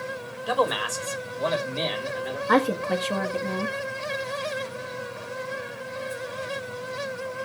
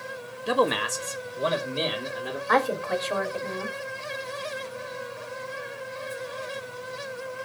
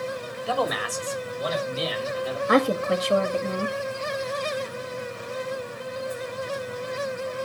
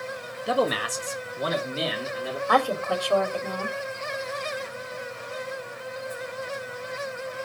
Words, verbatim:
Double masks, one of men, another... I feel quite sure of it now.